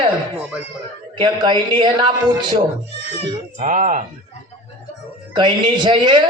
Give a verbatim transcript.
કે કઈની એ ના પૂછશો. હા કઈની છે એ